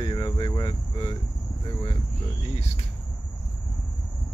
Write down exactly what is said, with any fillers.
You know, they went, uh, they went uh, east.